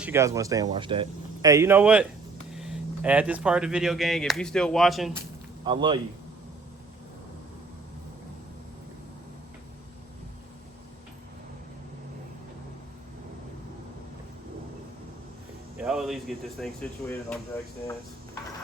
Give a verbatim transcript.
You guys want to stay and watch that. Hey, you know what? At this part of the video, gang, if you still watching, I love you. Yeah, I'll at least get this thing situated on jack stands.